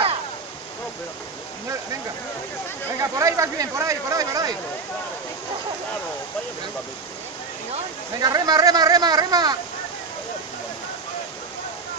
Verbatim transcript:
Venga, venga, por ahí vas bien, por ahí, por ahí, por ahí. Venga, rema, rema, rema, rema.